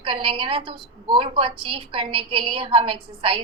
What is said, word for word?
कर लेंगे ना, तो उस गोल को अचीव करने के लिए हम एक्सरसाइज